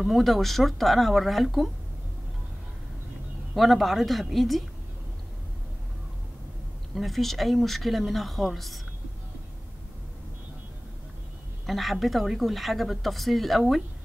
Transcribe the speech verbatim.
الموضة والشرطة انا هوريها لكم وانا بعرضها بايدي، مفيش اي مشكلة منها خالص. انا حبيت اوريكم الحاجة بالتفصيل الاول